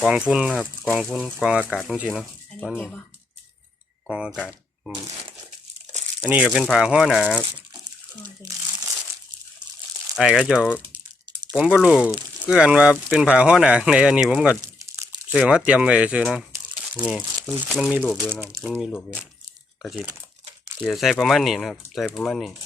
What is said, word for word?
กองฝุ่นครับกองฝุ่นกองอากาศจริงๆเนาะตอนนี้กองอากาศอันนี้ก็เป็นผ้าห่อหนาไอ้ก็จะผมบ่รู้คือกันว่าเป็นผ้าห่อหนาในอันนี้ผมก็ซื้อมาเตรียมไว้ซื้อเนาะนี่มันมันมีรูปด้วยเนาะมันมีรูปด้วยกระจิตที่จะใส่ประมาณนี้นะครับใส่ประมาณนี้